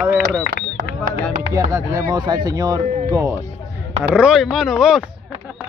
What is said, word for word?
A ver. Y a mi izquierda tenemos al señor Ghost. Arroy, mano, Ghost.